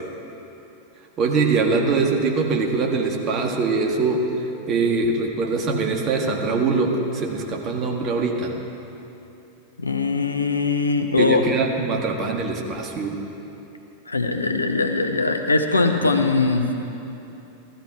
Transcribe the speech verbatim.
Oye, y hablando de ese tipo de películas del espacio y eso, eh, ¿recuerdas también esta de Sandra Bullock? Se me escapa el nombre ahorita. Mm, Ella oh, queda como atrapada en el espacio. ay, ay, ay, ay, ay, ay, ay, es con, con